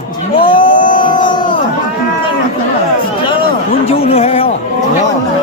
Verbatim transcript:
오! 운 좋은 해요.